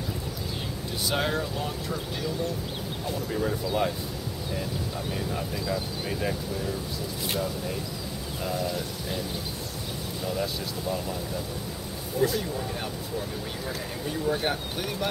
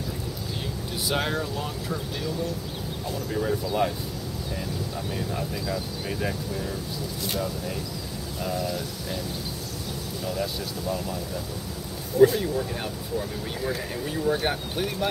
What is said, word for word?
Do you desire a long-term deal, though? I want to be ready for life. And, I mean, I think I've made that clear since two thousand eight. Uh, and, you know, that's just the bottom line of that. What were you working out before? I mean, were you working, and were you working out completely by